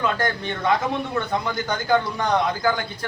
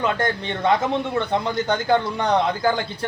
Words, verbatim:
అంటే మీరు రాకముందు కూడా సంబంధిత అధికారులు ఉన్న అధికారులకు ఇచ్చిన